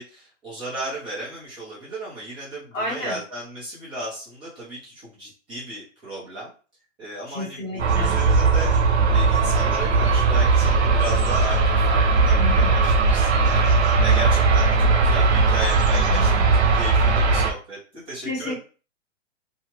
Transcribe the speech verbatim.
o zararı verememiş olabilir ama yine de buna Aynen. yeltenmesi bile aslında tabii ki çok ciddi bir problem. Eee, ama, hani, bunun Kesinlikle. üzerine de, eee, insanlara karşı belki sen de biraz daha artık farklı davranmaya başlamışsındır. Ya, gerçekten çok güzel bir hikâye paylaştın. Çok keyifli de bir sohbetti. Teşekkür Teşek